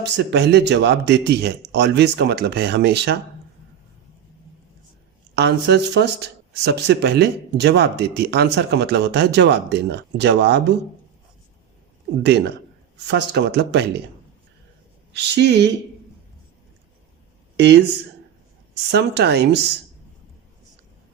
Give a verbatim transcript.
सबसे पहले जवाब देती है। ऑलवेज का मतलब है हमेशा। आंसर्स फर्स्ट, सबसे पहले जवाब देती। आंसर का मतलब होता है जवाब देना, जवाब देना। फर्स्ट का मतलब पहले। She is sometimes